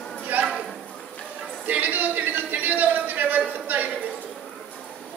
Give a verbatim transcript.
ಯಾರಿಗೆ ತಿಳಿದು ತಿಳಿದು ತಿಳಿಯದವರಂತೆ ವ್ಯವಹರಿಸುತ್ತಾ ಇರಬೇಕು.